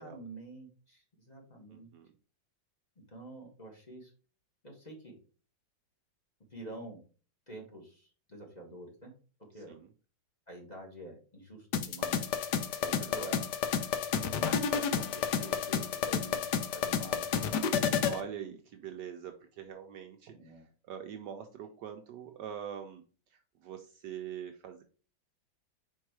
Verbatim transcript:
Exatamente, exatamente. Uhum. Então, eu achei isso eu sei que virão tempos desafiadores, né, porque Sim. a idade é injusta demais. Olha aí, que beleza, porque realmente É. hã, e mostra o quanto, hã, você faze